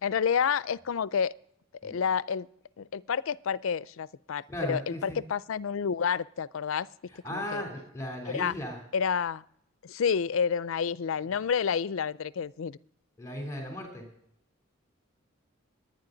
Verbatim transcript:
En realidad es como que la, el, el parque es parque Jurassic Park, pero Claro, el sí, parque sí. pasa en un lugar, ¿te acordás? Viste, como que Ah, la, la era, isla. era, sí, era una isla. El nombre de la isla me tenés que decir. La isla de la muerte.